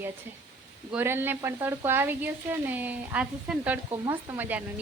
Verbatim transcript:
છે. ગોરલને પણ તડકો આવી ગયો છે ને આજે છે ને તડકો મસ્ત મજાનો